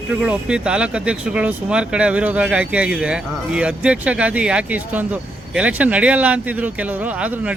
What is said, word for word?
ಗಳು ಒಪ್ಪಿ ತಾಲೂಕು ಅಧ್ಯಕ್ಷರುಗಳು ಸುಮಾರು ಕಡೆ ಅವಿರೋಧವಾಗಿ ಆಯ್ಕೆಯಾಗಿದೆ. ಈ ಅಧ್ಯಕ್ಷ ಗಾದಿ ಯಾಕೆ ಇಷ್ಟೊಂದು ಎಲೆಕ್ಷನ್ ನಡೆಯಲ್ಲ ಅಂತಿದ್ರು ಕೆಲವರು, ಆದ್ರೂ